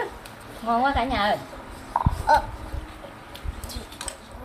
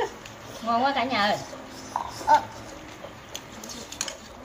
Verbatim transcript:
Ngon quá cả nhà ơi.